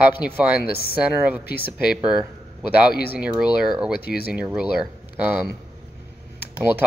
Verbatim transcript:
How can you find the center of a piece of paper without using your ruler or with using your ruler? Um, and we'll talk